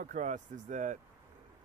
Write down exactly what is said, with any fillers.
across is that